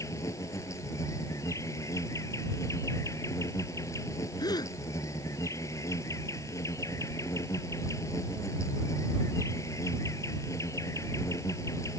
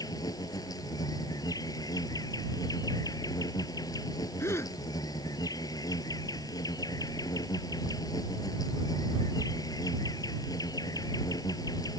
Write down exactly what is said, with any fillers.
(no speech)